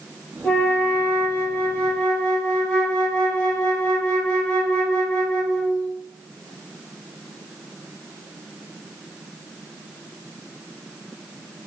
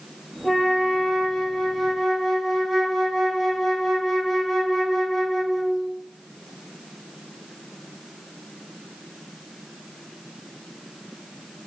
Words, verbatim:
(no speech)